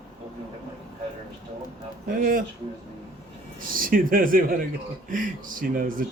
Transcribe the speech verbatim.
She knows it. She knows it.